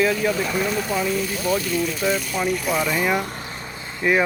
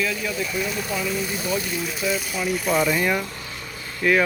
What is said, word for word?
ਜੀ ਆ ਦੇਖੋ ਇਹਨਾਂ ਨੂੰ ਪਾਣੀ ਦੀ ਬਹੁਤ ਜ਼ਰੂਰਤ ਹੈ, ਪਾਣੀ ਪਾ ਰਹੇ ਆ।